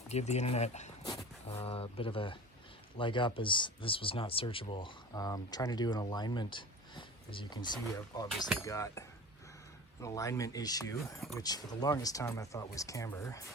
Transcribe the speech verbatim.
give the internet uh, a bit of a leg up, as this was not searchable. Um, trying to do an alignment, as you can see, I've obviously got an alignment issue, which for the longest time I thought was camber.